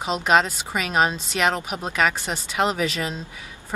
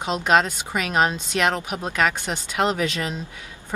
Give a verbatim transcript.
called Goddess Kring on Seattle Public Access Television